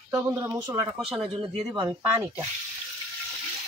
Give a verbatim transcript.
তো বন্ধুরা মশলাটা কষানোর জন্য দিয়ে দিব আমি পানিটা।